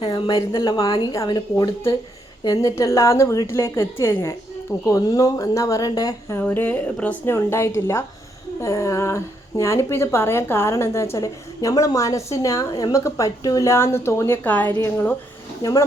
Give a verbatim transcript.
മരുന്നെല്ലാം വാങ്ങി അവന് കൊടുത്ത് എന്നിട്ടെല്ലാന്ന് വീട്ടിലേക്ക് എത്തിയത് ഞാൻ. നമുക്കൊന്നും എന്നാ പറയണ്ടേ, ഒരു പ്രശ്നം ഉണ്ടായിട്ടില്ല. ഞാനിപ്പോൾ ഇത് പറയാൻ കാരണം എന്താ വെച്ചാൽ, നമ്മൾ മനസ്സിന് നമുക്ക് പറ്റൂല എന്ന് തോന്നിയ കാര്യങ്ങളും നമ്മൾ